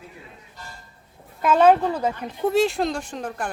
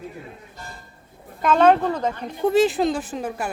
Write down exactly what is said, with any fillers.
কালারগুলো দেখেন খুবই সুন্দর সুন্দর কালার।